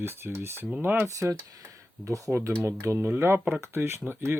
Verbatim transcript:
двісті вісімнадцять. Доходимо до нуля практично і